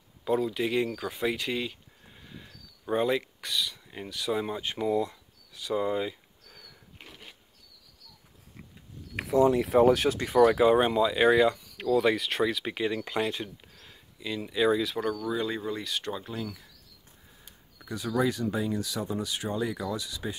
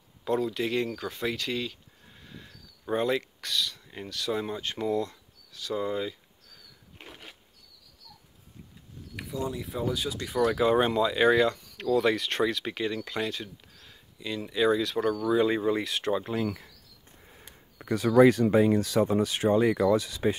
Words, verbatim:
bottle digging, graffiti, relics, and so much more. So finally, fellas, just before I go around my area, all these trees be getting planted in areas that are really really struggling, because the reason being in southern Australia, guys, especially